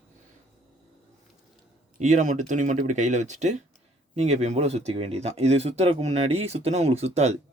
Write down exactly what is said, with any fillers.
ஈரம் மட்டும் துணி மட்டும் இப்படி கையில் வச்சுட்டு நீங்கள் எப்பயும் போல் சுற்றிக்க வேண்டியது தான். இது சுற்றுறதுக்கு முன்னாடி சுற்றினா உங்களுக்கு சுற்றாது.